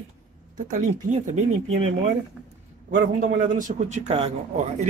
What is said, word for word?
Tá limpinha, tá bem limpinha a memória. Agora vamos dar uma olhada no circuito de carga. Ó, ele